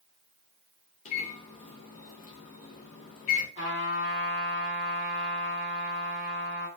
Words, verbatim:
(no speech)